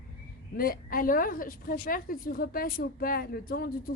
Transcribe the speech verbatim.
Mais alors, je préfère que tu repasses au pas le temps de ton